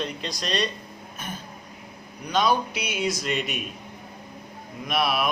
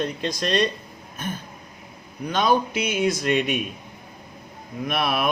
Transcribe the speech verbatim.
तरीके से now T is ready, now